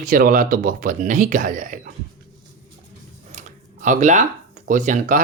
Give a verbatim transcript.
Teacher वाला तो बहुपद नहीं कहा जाएगा। अगला क्वेश्चन कह